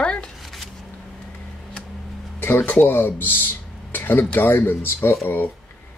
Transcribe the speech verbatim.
card. Ten of clubs. Ten of diamonds. Uh-oh.